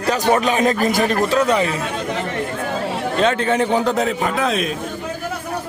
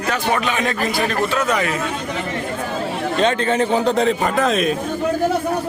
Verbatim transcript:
त्या स्पॉटला अनेक हिंसक उतरत आहे. या ठिकाणी कोणता तरी फाटा आहे.